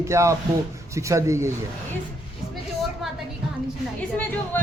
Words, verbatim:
क्या आपको शिक्षा दी गई है? इस, इसमें जो और माता की कहानी सुनाई, इसमें जो